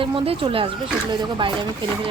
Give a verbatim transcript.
এর মধ্যেই চলে আসবে, সেগুলো দেখো বাইরে আমি ফেলে ফেলে